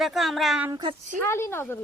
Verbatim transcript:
দেখো আমরা আম খাচ্ছি, খালি নজর